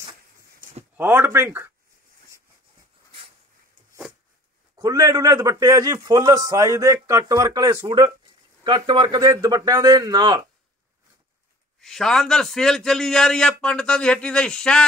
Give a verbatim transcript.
hot pink खुले डुले दुपट्टे है जी, फुल साइज दे कट वर्क वाले सूट, कट वर्क दे दुपट्टियां दे नाल शानदार सेल चली जा रही है पंडितां दी हट्टी दे शहर